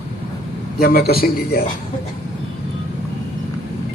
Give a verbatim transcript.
Ya me casé ya.